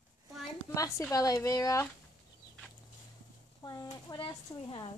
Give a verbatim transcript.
One. Massive aloe vera plant. What else do we have?